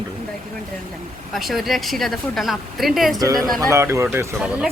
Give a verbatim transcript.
പക്ഷെ ഒരു രക്ഷയില്ലാത്ത ഫുഡാണ്. അത്രയും ടേസ്റ്റ് ഉണ്ട്, നല്ല